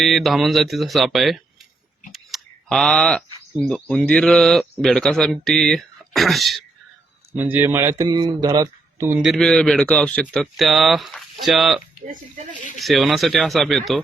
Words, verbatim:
धामण जातीचा साप आहे। हा उंदीर बेडकासाठी म्हणजे मळ्यातील घरात उंदीर बेडकं असू शकतात त्याच्या सेवनासाठी हा साप येतो।